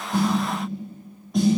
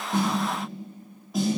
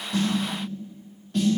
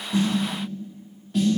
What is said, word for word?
(no speech)